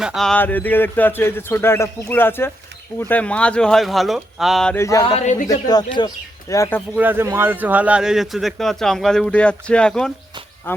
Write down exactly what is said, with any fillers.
আর এদিকে দেখতে পাচ্ছ এই যে ছোট একটা পুকুর আছে, পুকুরটায় মাছও হয় ভালো। আর এই যে একটা পুকুর দেখতে পাচ্ছ, এই একটা পুকুর আছে, মাছ হচ্ছে ভালো। আর এই হচ্ছে দেখতে পাচ্ছ আম গাছে উঠে যাচ্ছে এখন।